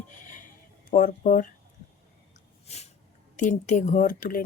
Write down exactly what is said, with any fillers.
পরপর তিনটে ঘর তুলে